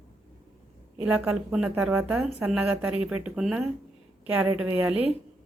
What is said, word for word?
ఇలా కలుపుకున్న తర్వాత సన్నగా తరిగి పెట్టుకున్న క్యారెట్ వేయాలి.